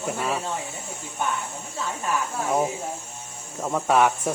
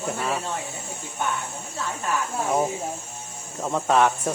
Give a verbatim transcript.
ไปหาหน่อยๆนะคือกี่ป่ามันหลายถาดเอาเอามาตาก